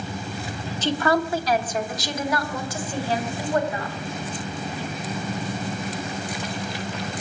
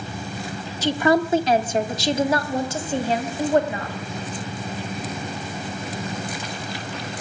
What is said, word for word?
She promptly answered that she did not want to see him and would not.